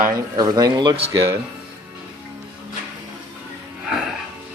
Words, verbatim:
Everything looks good.